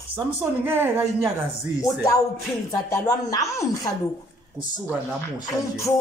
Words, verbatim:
Samson ngeke ayinyakazise. Utawuphindza dalwa namhla lokho. Kusuka namuhla nje.